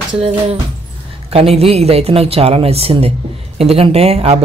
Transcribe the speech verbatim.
కానీ ఇది ఇదైతే నాకు చాలా నచ్చింది, ఎందుకంటే ఆ